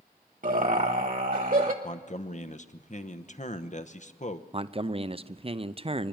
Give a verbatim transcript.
Montgomery and his companion turned as he spoke. Montgomery and his companion turned